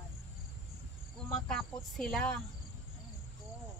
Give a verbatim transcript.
Kumakapot sila.